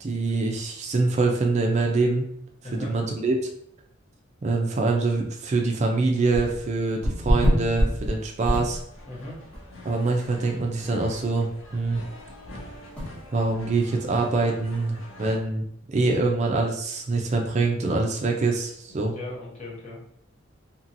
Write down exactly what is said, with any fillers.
die ich sinnvoll finde in meinem Leben, für die Ja. man so lebt. Ähm, vor allem so für die Familie, für die Freunde, für den Spaß. Mhm. Aber manchmal denkt man sich dann auch so, hm, warum gehe ich jetzt arbeiten, wenn eh irgendwann alles nichts mehr bringt und alles weg ist. So. Ja, okay, okay.